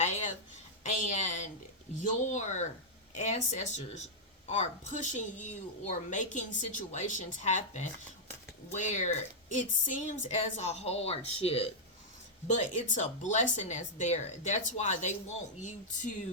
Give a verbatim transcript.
path, and your ancestors are pushing you or making situations happen where it seems as a hardship, but it's a blessing that's there. That's why they want you to